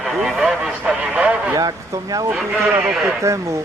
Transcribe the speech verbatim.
Jak to miało półtora roku temu